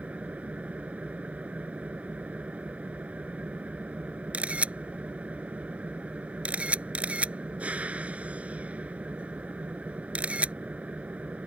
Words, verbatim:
(no speech)